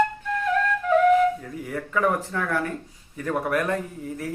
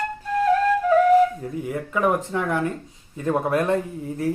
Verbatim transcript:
ఇది ఎక్కడ వచ్చినా కానీ ఇది ఒకవేళ ఇది